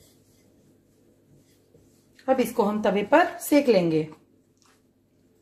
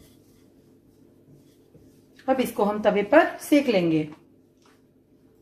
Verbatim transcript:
अब इसको हम तवे पर सेक लेंगे।